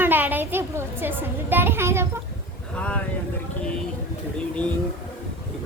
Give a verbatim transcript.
మా డాడీ అయితే ఇప్పుడు వచ్చేసింది. డాడీ హాయ్ చెప్పు. హాయ్ అందరికీ, గుడ్ ఈవినింగ్.